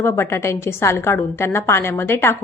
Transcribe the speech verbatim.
बटाट्यांचे साल काढून त्यांना पाण्यामध्ये टाकून